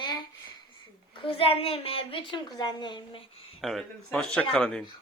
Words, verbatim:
kuzenlerime, bütün kuzenlerime. Evet. Hoşça kalın deyin.